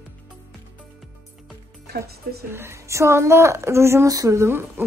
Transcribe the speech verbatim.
Kaçtasın? Şu anda rujumu sürdüm.